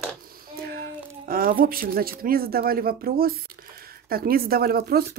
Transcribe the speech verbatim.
В общем, значит, мне задавали вопрос. Так, мне задавали вопрос